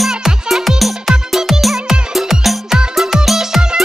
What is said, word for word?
(no speech)